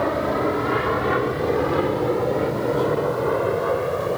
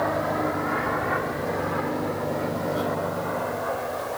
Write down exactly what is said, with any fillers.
(no speech)